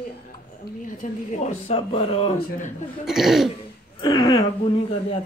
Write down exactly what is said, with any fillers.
अम्मी आ जांदी फिर। ओ सबर अग्गू नहीं कर